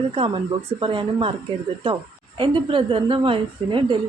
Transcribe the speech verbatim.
Comment ബോക്സിൽ പറയാനും മറക്കരുത് കേട്ടോ. എൻ്റെ ബ്രദറിൻ്റെ വൈഫിന് ഡെലിവറി